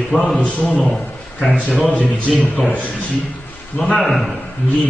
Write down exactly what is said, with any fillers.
Quando sono cancerogeni genotossici non hanno limiti